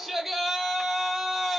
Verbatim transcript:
Chegou!